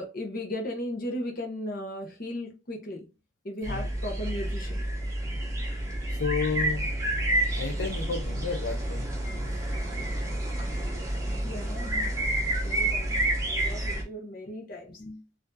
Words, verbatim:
If we get any injury, we can uh, heal quickly if we have proper nutrition. So anytime you got injured, what happened? Yeah, many times. I got injured many times.